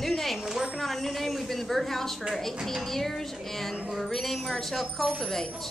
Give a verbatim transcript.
New name. We're working on a new name. We've been the Birdhouse for eighteen years, and we're renaming ourselves Cultivate.